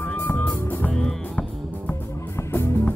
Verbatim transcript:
(no speech)